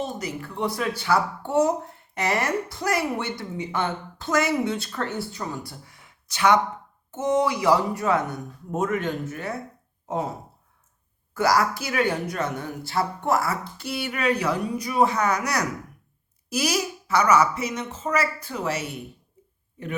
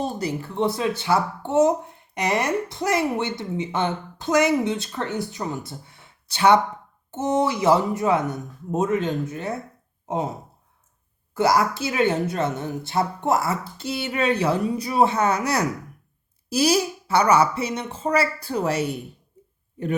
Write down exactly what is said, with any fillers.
holding 그것을 잡고 and playing with uh, playing musical instrument 잡고 연주하는 뭐를 연주해? 어, 그 악기를 연주하는 잡고 악기를 연주하는 이 바로 앞에 있는 correct way